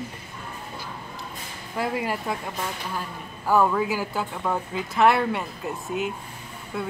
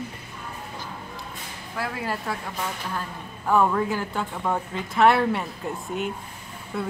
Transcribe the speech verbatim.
What are we gonna talk about, honey? Oh, we're gonna talk about retirement, because see, when we